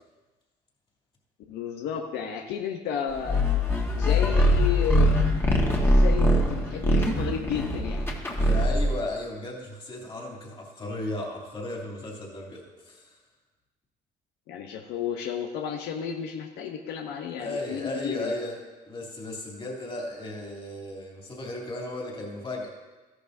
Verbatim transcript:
بالضبط، يعني أكيد أنت زي زي بتحب يوسف غريب جدًا يعني. ايوه ايوه بجد، شخصية عربي كانت عبقرية عبقرية في المسلسل ده بجد. يعني شخ وش وطبعًا هشام ماجد مش محتاج نتكلم عليه يعني اي فيلم ايوه كبير يعني. ايوه بس بس بجد لا، آه، مصطفى غريب كمان هو اللي كان مفاجأة.